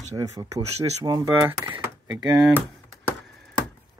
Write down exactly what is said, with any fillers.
So if I push this one back again,